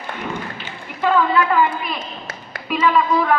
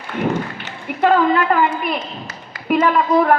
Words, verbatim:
ఇక్కడ ఉన్నటువంటి పిల్లలకు